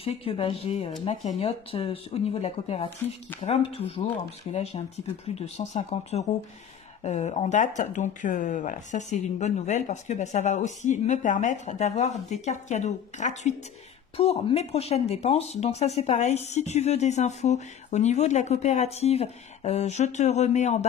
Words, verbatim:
fait que bah, j'ai euh, ma cagnotte euh, au niveau de la coopérative qui grimpe toujours, hein, parce que là j'ai un petit peu plus de cent cinquante euros euh, en date. Donc euh, voilà, ça c'est une bonne nouvelle parce que bah, ça va aussi me permettre d'avoir des cartes cadeaux gratuites pour mes prochaines dépenses. Donc ça c'est pareil, si tu veux des infos au niveau de la coopérative, euh, je te remets en bas